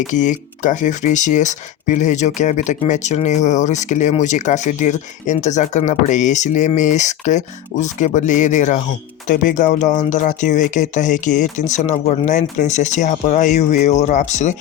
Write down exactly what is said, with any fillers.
कि ये काफ़ी प्रीशियस पिल है जो कि अभी तक मैच्योर नहीं हुआ और इसके लिए मुझे काफ़ी देर इंतज़ार करना पड़ेगा, इसलिए मैं इसके उसके बदले ये दे रहा हूँ। तभी गावला अंदर आते हुए कहता है कि eighteen son of God nine princess यहाँ पर आई हुई है और आपसे